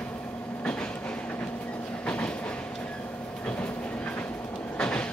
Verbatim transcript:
(no speech)